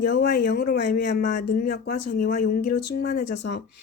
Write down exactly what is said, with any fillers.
여호와의 영으로 말미암아 능력과 정의와 용기로 충만해져서